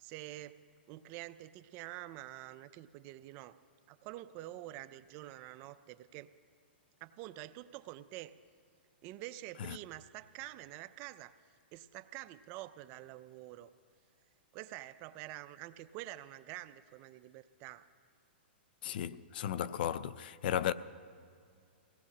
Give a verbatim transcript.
Se un cliente ti chiama, non è che gli puoi dire di no, a qualunque ora del giorno o della notte, perché appunto hai tutto con te. Invece prima staccavi, andavi a casa e staccavi proprio dal lavoro. Questa è proprio, era un- anche quella era una grande forma di libertà. Sì, sono d'accordo. Era ver-